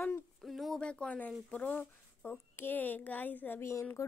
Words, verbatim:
हम नूब है कौन है प्रो। ओके गाइस, अभी इनको